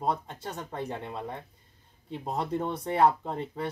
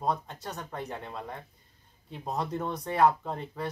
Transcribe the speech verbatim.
बहुत अच्छा सरप्राइज़ आने वाला है कि बहुत दिनों से आपका रिक्वेस्ट